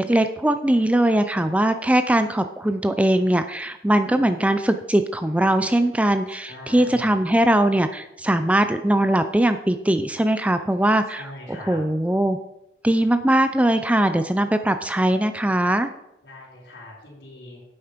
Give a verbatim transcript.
เล็ก ๆ พวกนี้เลยอะค่ะว่า แค่การขอบคุณตัวเองเนี่ย มันก็เหมือนการฝึกจิตของเราเช่นกัน ที่จะทำให้เราเนี่ยสามารถ นอนหลับได้อย่างปีติ ใช่ไหมคะ เพราะว่า โอ้โฮ ดีมาก ๆ เลยค่ะ เดี๋ยวจะนำไปปรับใช้นะคะ